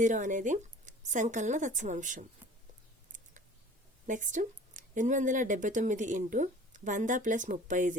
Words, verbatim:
Zero అనేది సంకలన తత్సమాంశం. Next ఎనిమిది వందల డెబ్బై తొమ్మిది ఇంటూ వంద ప్లస్ ముప్పై ఈజ్